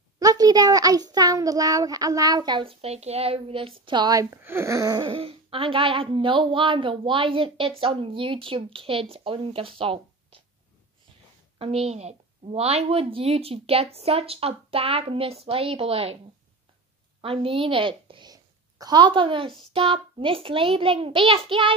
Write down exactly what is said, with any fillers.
Luckily, there I found a loud, a loud house video this time. And I had no longer why it's on YouTube Kids on Assault. I mean it. Why would YouTube get such a bad mislabeling? I mean it. Call them and stop mislabeling B S D I.